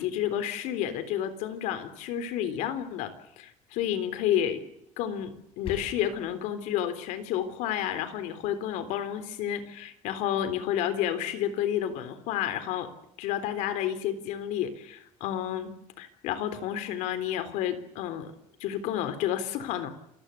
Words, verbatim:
及这个视野的这个增长其实是一样的，所以你可以更你的视野可能更具有全球化呀，然后你会更有包容心，然后你会了解世界各地的文化，然后知道大家的一些经历，嗯，然后同时呢，你也会嗯，就是更有这个思考能